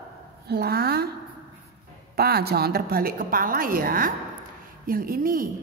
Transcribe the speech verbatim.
La, pa, jangan terbalik kepala ya. Yang ini